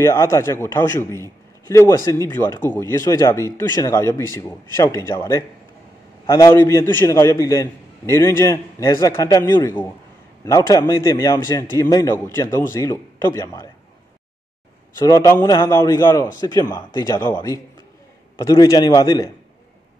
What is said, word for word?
အားသာချက်ကိုထောက်ရှုပြီးလျှို့ဝှက်စစ်နည်းဗျူဟာတစ်ခုကိုရေးဆွဲကြပြီးသူရှင်နဂါရပ်ပြီစီကိုရှောက်တင်ကြပါတယ်ဟန်သာရီပြန်သူရှင်နဂါရပ်ပြီလဲနေရင်းချင်းနယ်စပ်ခံတပ်မျိုးတွေကိုနောက်ထပ်အမိန့်အသစ်မရမချင်းဒီအမိန့်တော်ကိုကျင့်သုံးစီလို့ထုတ်ပြန်ပါတယ်ဆိုတော့တောင်ငူနဲ့ဟန်သာရီကတော့စစ်ဖြစ်မှာသိကြတော့ပါပြီဘသူတွေကြံနေပါသေးလဲ